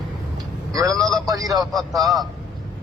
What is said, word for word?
ਮਿਲਣਾ ਤਾਂ ਭਾਜੀ ਰੱਬ ਹੱਥਾ।